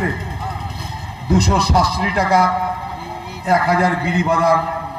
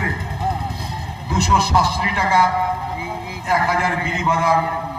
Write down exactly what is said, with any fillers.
দুশো সাতষট্টি টাকা এক হাজার বিড়ি বাদাম